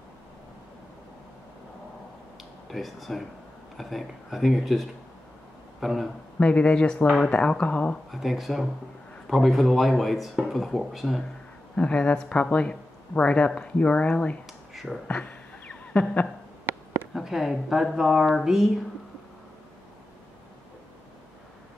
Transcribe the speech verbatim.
Tastes the same, I think. I think it just, I don't know. Maybe they just lowered the alcohol. I think so. Probably for the lightweights, for the four percent. Okay, that's probably right up your alley. Sure. Okay, Budvar V.